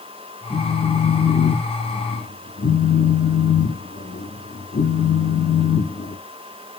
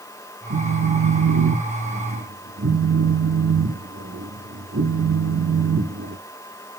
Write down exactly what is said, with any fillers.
(no speech)